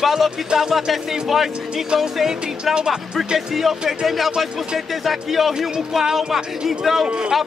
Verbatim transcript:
Falou que tava até sem voz, então cê entra em trauma. Porque se eu perder minha voz, com certeza que eu rimo com a alma. Então, a